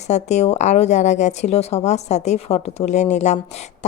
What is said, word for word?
সাথেও আরও যারা গেছিলো সবার সাথেই ফটো তুলে নিলাম।